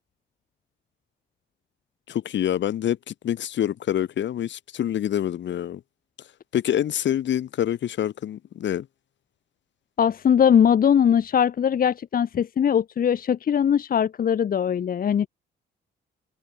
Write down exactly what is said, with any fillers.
Çok iyi ya. Ben de hep gitmek istiyorum karaoke'ye ama hiç bir türlü gidemedim ya. Peki en sevdiğin karaoke şarkın ne? Aslında Madonna'nın şarkıları gerçekten sesime oturuyor. Shakira'nın şarkıları da öyle. Hani